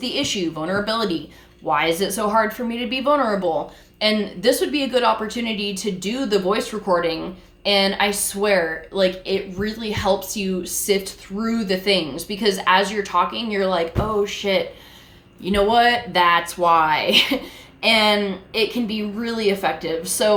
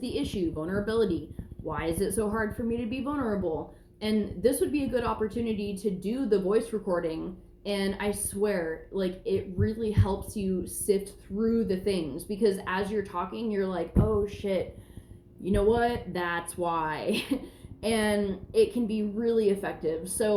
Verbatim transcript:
the issue, vulnerability. Why is it so hard for me to be vulnerable? And this would be a good opportunity to do the voice recording. And I swear, like, it really helps you sift through the things, because as you're talking, you're like, oh shit, you know what? That's why. And it can be really effective. So